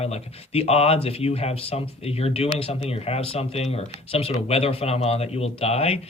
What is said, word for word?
Like the odds, if you have some, you're doing something, you have something, or some sort of weather phenomenon that you will die,